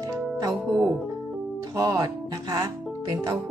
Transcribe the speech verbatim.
เต้าหู้ทอดนะคะเป็นเต้าหู้